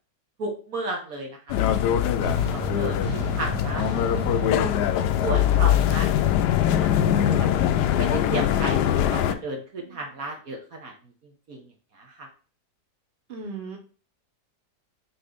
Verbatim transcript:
ทุกเมืองเลยนะคะ No, don't do that. ผ่านได้ส่วนเขานะไม่ได้เตรียมใจเดินขึ้นทางลาดเยอะขนาดนี้จริงๆอย่างเงี้ยค่ะอืม